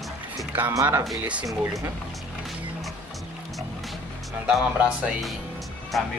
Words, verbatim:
Ficar maravilha esse molho, viu? Mandar um abraço aí pra meu